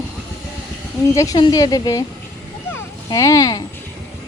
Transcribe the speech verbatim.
Injection দিয়ে দেবে। হ্যাঁ